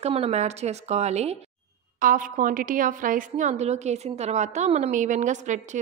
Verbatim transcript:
మనం యాడ్ చేసుకోవాలి. Half quantity of రైస్‌ని అందులోకి వేసిన తర్వాత మనం ఈవెన్‌గా స్ప్రెడ్ చే